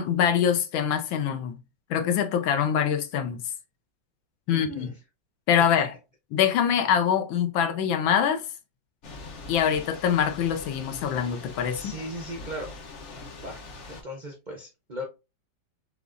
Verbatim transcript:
varios temas en uno. Creo que se tocaron varios temas. Mm. Pero a ver, déjame, hago un par de llamadas y ahorita te marco y lo seguimos hablando, ¿te parece? Sí, sí, sí, claro. Va. Entonces, pues, lo...